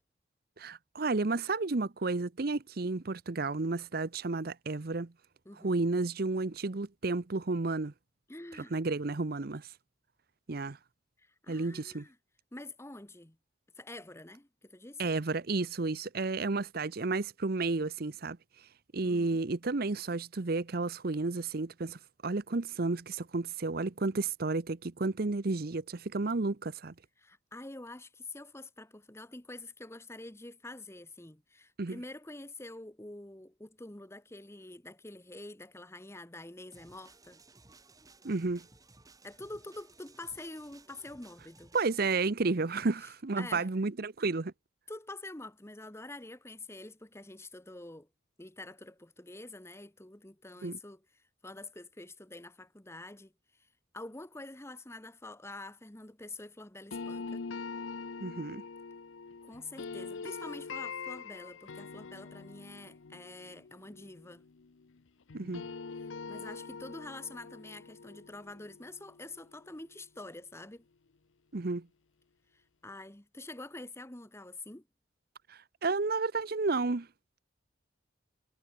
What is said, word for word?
Olha, mas sabe de uma coisa? Tem aqui em Portugal, numa cidade chamada Évora, Uhum. ruínas de um antigo templo romano. Pronto, não é grego, não é romano, mas. Yeah, é lindíssimo. Ah, mas onde? Essa- Évora, né? Que tu É disse? Évora, isso, isso. É, é uma cidade, é mais pro meio, assim, sabe? E, Uhum. e também, só de tu ver aquelas ruínas, assim, tu pensa, olha quantos anos que isso aconteceu, olha quanta história tem aqui, quanta energia, tu já fica maluca, sabe? Ah, eu acho que se eu fosse para Portugal, tem coisas que eu gostaria de fazer, assim. Uhum. Primeiro, conhecer o, o, o túmulo daquele, daquele rei, daquela rainha, da Inês é morta. Uhum. É tudo, tudo, tudo passeio, passeio mórbido. Pois é, é incrível. Uma vibe É, muito tranquila. tudo passeio mórbido, mas eu adoraria conhecer eles, porque a gente estudou literatura portuguesa, né, e tudo, então Uhum. isso foi uma das coisas que eu estudei na faculdade. Alguma coisa relacionada a, Fo- a Fernando Pessoa e Flor Bela Espanca, Uhum. com certeza. Principalmente Flor, Flor Bela, porque a Flor Bela pra mim é, é, é uma diva. Uhum. Mas eu acho que tudo relacionado também à questão de trovadores. Mas eu sou, eu sou totalmente história, sabe? Uhum. Ai, tu chegou a conhecer algum lugar assim? Ah, na verdade, não.